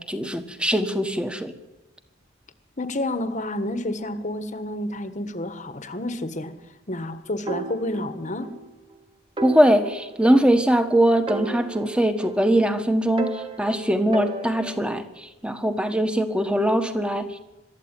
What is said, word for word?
举是渗出血水。那这样的话，冷水下锅，相当于它已经煮了好长的时间，那做出来会不会老呢？不会，冷水下锅，等它煮沸，煮个一两分钟，把血沫搭出来，然后把这些骨头捞出来，